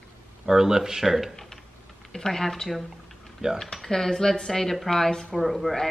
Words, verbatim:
Or lift shirt. If I have to. Yeah. Because let's say the price for Uber